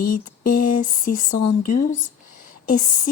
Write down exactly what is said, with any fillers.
B six cent douze et